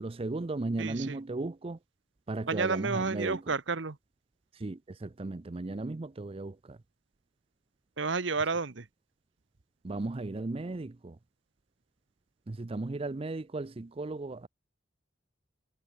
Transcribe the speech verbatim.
Lo segundo, mañana Sí, mismo sí. te busco para que Mañana me vayamos vas al a venir a médico. buscar, Carlos. Sí, exactamente. Mañana mismo te voy a buscar. ¿Me vas a llevar a Esa- dónde? Vamos a ir al médico. Necesitamos ir al médico, al psicólogo,